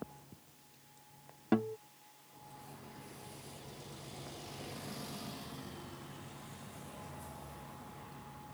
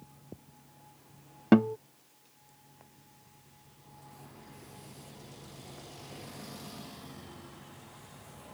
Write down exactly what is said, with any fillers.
(no speech)